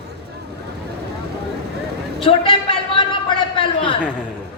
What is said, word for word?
छोटे पहलवान और बड़े पहलवान